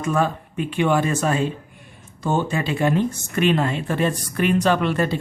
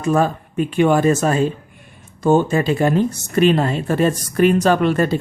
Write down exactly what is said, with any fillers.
ला P Q R S आहे तो त्या ठिकाणी स्क्रीन आहे. तर या स्क्रीनचा आपल्याला त्या ठिकाणी